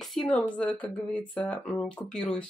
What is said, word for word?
Ксином, как говорится, купируюсь.